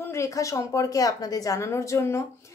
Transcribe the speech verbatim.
রেখা সম্পর্কে আপনাদের জানানোর জন্য।